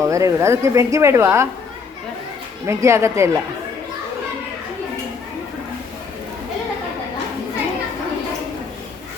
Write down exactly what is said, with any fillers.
Very good. ಅದಕ್ಕೆ ಬೆಂಕಿ ಬೇಡವಾ? ಬೆಂಕಿ ಆಗತ್ತೆ ಇಲ್ಲ.